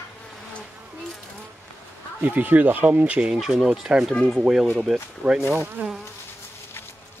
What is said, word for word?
If you hear the hum change, you'll know it's time to move away a little bit. Right now,